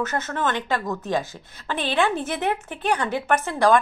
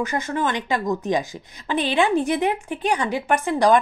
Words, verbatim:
প্রশাসনেও অনেকটা গতি আসে। মানে এরা নিজেদের থেকে হান্ড্রেড পার্সেন্ট দেওয়ার